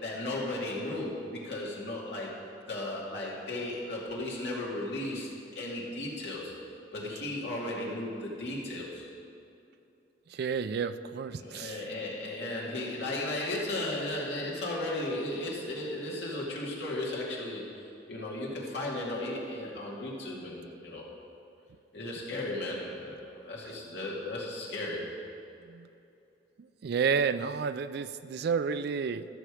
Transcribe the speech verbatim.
that nobody knew because no, like the like they the police never released any details, but he already knew the details. Yeah, yeah, of course. And, and, and he, like, like it's a, it's already, it's it, this is a true story. It's actually, you know, you can find it on on YouTube, and you know, it's just scary, man. That's just that, that's just scary. Yeah, no, th- this these are really